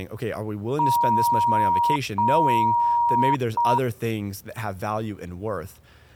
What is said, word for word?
okay, are we willing to spend this much money on vacation, knowing that maybe there's other things that have value and worth?